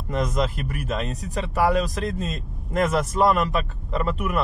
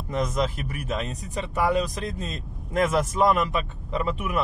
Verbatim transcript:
za hibrida. In sicer tale v srednji, ne zaslon, ampak armaturna